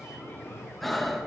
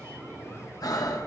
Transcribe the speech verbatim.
(no speech)